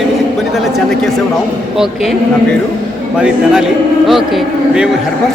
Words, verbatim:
Konidela Chennakesavarao okay నా పేరు మరి తెనాలి ఓకే మేము హెర్బల్